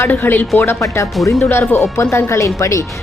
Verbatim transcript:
நாடுகளில் போடப்பட்ட புரிந்துணர்வு ஒப்பந்தங்களின்படி